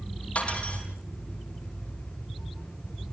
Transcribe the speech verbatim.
(no speech)